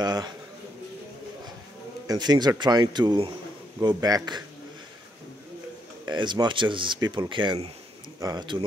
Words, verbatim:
Uh, and things are trying to go back as much as people can uh, to